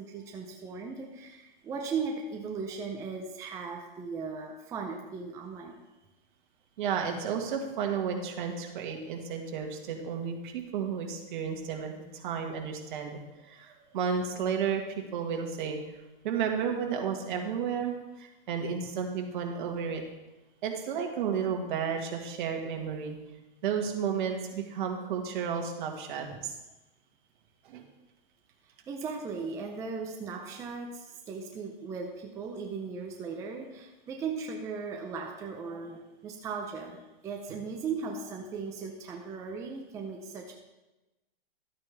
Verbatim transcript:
completely transformed. Watching it evolution is half the uh, fun of being online. Yeah, it's also fun when trends create inside jokes that only people who experience them at the time understand. Months later, people will say, "Remember when that was everywhere?" and instantly bond over it. It's like a little badge of shared memory. Those moments become cultural snapshots. Exactly, and those snapshots stays pe- with people even years later. They can trigger laughter or nostalgia. It's amazing how something so temporary can make such